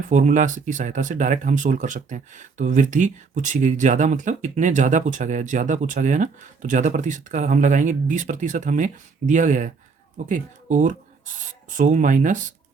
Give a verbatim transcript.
Formula की सहायता से डायरेक्ट हम सोल्व कर सकते हैं। तो वृद्धि पूछी गई, ज़्यादा मतलब कितने ज़्यादा पूछा गया है, ज़्यादा पूछा गया है ना, तो ज़्यादा प्रतिशत का हम लगाएंगे, बीस प्रतिशत हमें दिया गया है। ओके, और सौ माइनस